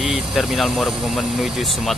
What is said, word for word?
di Terminal Muara Bungo menuju Sumatera.